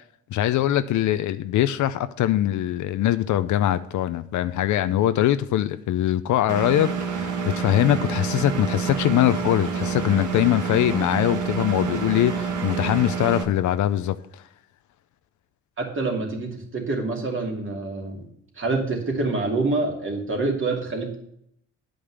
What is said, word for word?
مش عايز اقول لك اللي اللي بيشرح اكتر من ال- الناس بتوع الجامعه بتوعنا، فاهم حاجه؟ يعني هو طريقته في ال- في الالقاء على رايك بتفهمك وتحسسك، ما تحسسكش بملل خالص، تحسسك انك دايما فايق معاه وبتفهم هو بيقول ايه، ومتحمس تعرف اللي بعدها بالظبط. حتى لما تيجي تفتكر مثلا، آه، حابب تفتكر معلومة، طريقته هي بتخليك